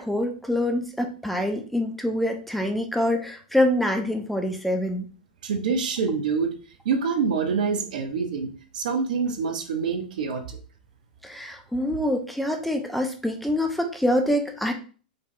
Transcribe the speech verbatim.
Ford clones a pile into a tiny car from nineteen forty-seven. Tradition, dude. You can't modernize everything. Some things must remain chaotic. Oh, chaotic. Uh, speaking of a chaotic, I